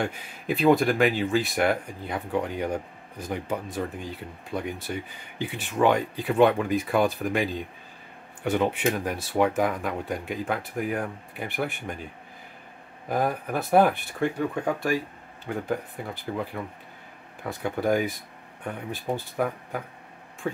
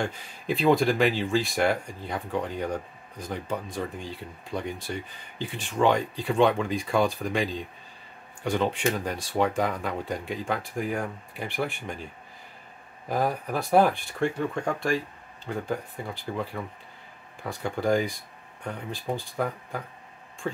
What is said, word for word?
If you wanted a menu reset and you haven't got any other, there's no buttons or anything that you can plug into, you can just write, you can write one of these cards for the menu as an option and then swipe that, and that would then get you back to the um, game selection menu. Uh, and that's that, just a quick little quick update with a bit thing I've just been working on the past couple of days uh, in response to that, that